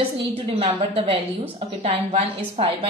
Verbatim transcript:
Just need to remember the values. Okay, time one is five by